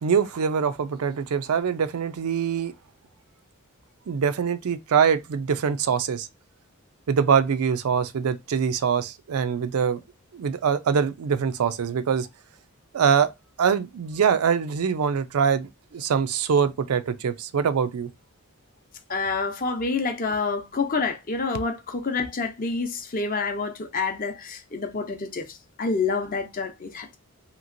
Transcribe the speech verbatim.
new flavor of a potato chips, I will definitely definitely try it with different sauces, with the barbecue sauce, with the chili sauce, and with the with o- other different sauces, because uh, I yeah, I really want to try some sour potato chips. What about you? Uh, for me, like a coconut, you know what coconut chutney's flavor I want to add the, in the potato chips. I love that chutney. That